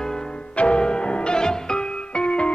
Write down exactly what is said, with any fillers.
(no speech)